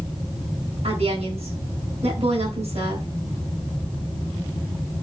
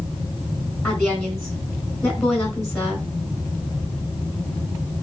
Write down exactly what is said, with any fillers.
Add the onions. Let boil up and serve.